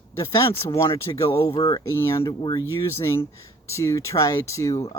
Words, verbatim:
defense wanted to go over and were using to try to